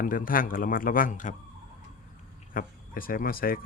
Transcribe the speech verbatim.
การเดินทางก็ระมัดระวังครับครับไปใส่มาใส่